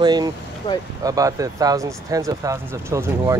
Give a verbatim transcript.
Right. About the thousands, tens of thousands of children who aren't